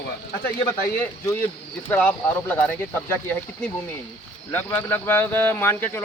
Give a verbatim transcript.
अच्छा ये बताइए, जो ये जिस पर आप आरोप लगा रहे हैं कि कब्जा किया है, कितनी भूमि है? लगभग लगभग मान के चलो